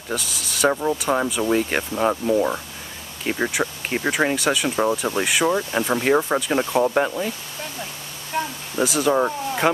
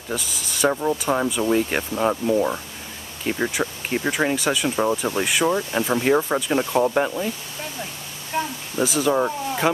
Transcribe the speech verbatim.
Just several times a week, if not more. Keep your tra keep your training sessions relatively short, and from here, Fred's going to call Bentley. Bentley, come. This is our come.